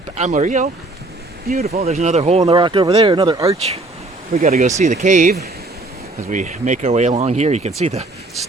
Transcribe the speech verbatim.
Amarillo. Beautiful. There's another hole in the rock over there, another arch. We got to go see the cave. As we make our way along here, you can see the